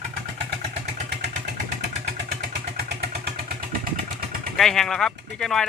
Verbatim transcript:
ใกล้แห้งแล้วครับอีกจักหน่อย